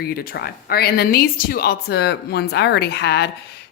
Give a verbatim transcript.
you to try. All right, and then these two Ulta ones I already had.